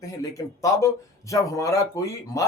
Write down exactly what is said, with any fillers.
हैं, लेकिन तब जब हमारा कोई